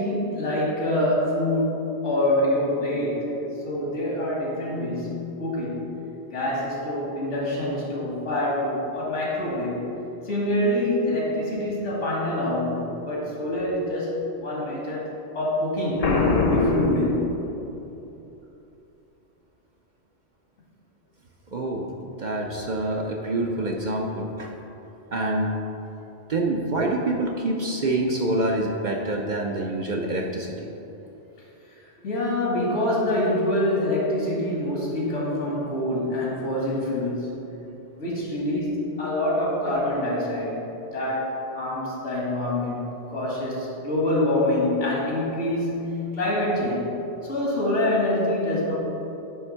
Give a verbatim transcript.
like uh, food or your plate. So there are different ways to cook it: gas stove, induction stove, firewood, or microwave. Similarly, electricity is the final output, but solar is just one method of cooking, if you will. Oh, that's uh, a beautiful example. And then why do people keep saying solar is better than the usual electricity? Yeah, because the usual electricity mostly comes from coal and fossil fuels, which release a lot of carbon dioxide that harms the environment, causes global warming, and increase climate change. So solar energy does not